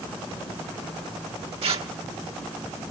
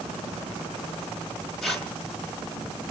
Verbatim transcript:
(no speech)